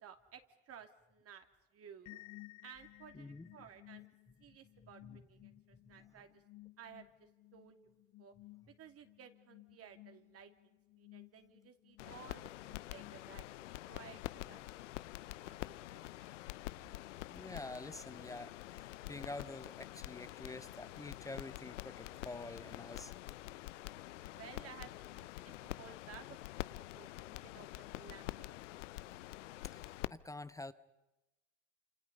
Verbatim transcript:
the extra snacks rule. And for the record, I'm serious about bringing extra snacks. I just, I have just told you before because you get hungry at a lightning speed and then you just eat more food later. That's quite disgusting. Yeah, listen, yeah. Being outdoors actually activates the eat everything protocol in us. Well, I have been eating a whole bag of frozen food since the opening last week. I can't help